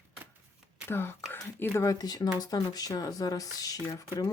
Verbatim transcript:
Так, і давайте наостанок ще зараз ще в Криму.